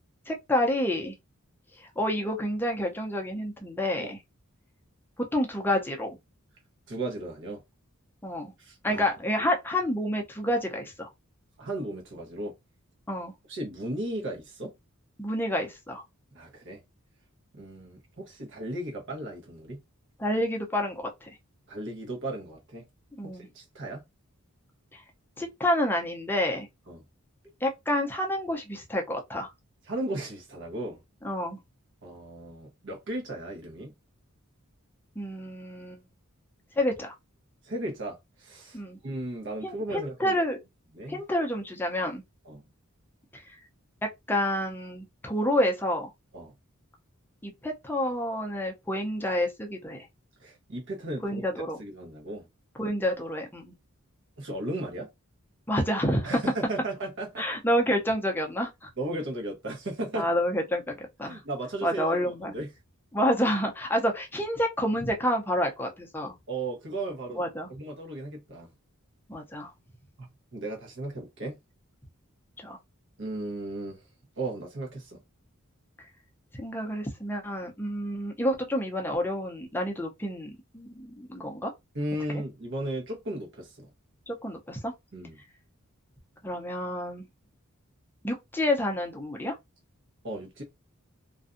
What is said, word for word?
색깔이 어 이거 굉장히 결정적인 힌트인데 보통 두 가지로. 두 가지로 다녀? 어. 아니, 그러니까 한, 한 몸에 두 가지가 있어. 한 몸에 두 가지로? 어. 혹시 무늬가 있어? 무늬가 있어. 아, 그래? 음, 혹시 달리기가 빨라, 이 동물이? 달리기도 빠른 것 같아. 달리기도 빠른 것 같아? 혹시 음. 치타야? 치타는 아닌데 어. 약간 사는 곳이 비슷할 것 같아. 사는 곳이 비슷하다고? 어. 어, 몇 글자야, 이름이? 음, 세 글자. 세 글자? 음, 음 나는 힌, 표본에서 힌트를, 네? 힌트를 좀 주자면 어. 약간 도로에서 어. 이 패턴을 보행자에 쓰기도 해. 이 패턴을 보행자 도로 쓰기도 한다고? 보행자 도로에. 음. 혹시 얼룩말이야? 맞아. 너무 결정적이었나? 너무 결정적이었다. 아, 너무 결정적이었다. 나 맞춰주세요. 맞아, 얼룩말. 맞아. 그래서 흰색, 검은색 하면 바로 알 것 같아서. 어, 그거 하면 바로 맞아. 얼룩말 떠오르긴 하겠다. 맞아. 내가 다시 생각해볼게. 좋아. 음, 어, 나 생각했어. 생각을 했으면 음, 이것도 좀 이번에 어려운 난이도 높인 건가? 음, 어떻게? 이번에 조금 높였어. 조금 높였어? 음. 그러면 육지에 사는 동물이야? 어, 육지?